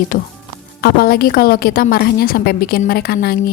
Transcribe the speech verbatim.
gitu. Apalagi kalau kita marahnya sampai bikin mereka nangis.